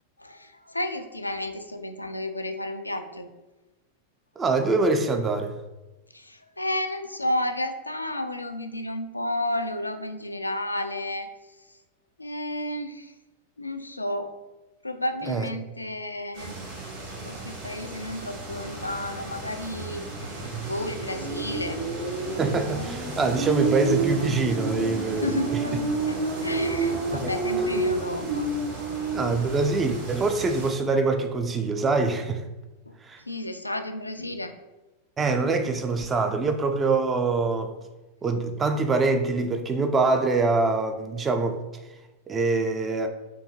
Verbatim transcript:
Sai che ultimamente sto pensando che vorrei fare un viaggio? Ah, e dove vorresti andare? Eh, non so, in realtà volevo vedere un po' l'Europa in generale. Eh, non so, Eh, probabilmente qualche paese un po' più lontano, magari boh, il Brasile. ah, diciamo il paese più vicino. eh, Va bene anche l'Europa. Ah, il Brasile. Forse ti posso dare qualche consiglio, sai? Sì, sei stato in Brasile? Eh, non è che sono stato, lì ho proprio ho d- tanti parenti lì perché mio padre ha, diciamo, eh,